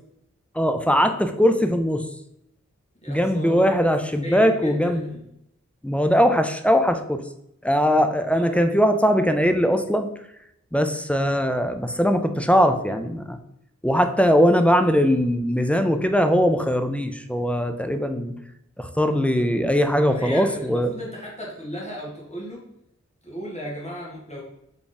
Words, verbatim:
اه فقعدت في كرسي في النص، يا جنبي واحد على خسارة، ليه الشباك ليه كده؟ وجنب. ما هو ده اوحش اوحش كرسي. آه، انا كان في واحد صاحبي كان قايل لي اصلا، بس آه، بس انا ما كنتش اعرف يعني ما. وحتى وانا بعمل الميزان وكده هو ما خيرنيش، هو تقريبا اختار لي اي حاجه ما هي وخلاص و... المفروض انت حتى تقول لها او تقول له، تقول يا جماعه لو